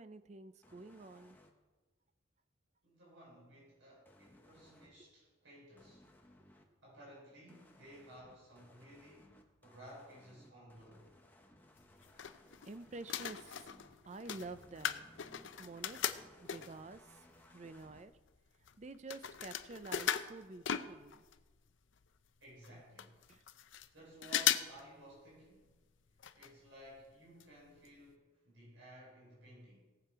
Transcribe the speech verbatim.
Many things going on. The one with uh, impressionist painters. Apparently, they have some really rare pieces on loan. Impressionists, I love them. Monet, Degas, Renoir, they just capture life so beautifully. Exactly. That's what I was thinking. It's like you can feel the air in the painting.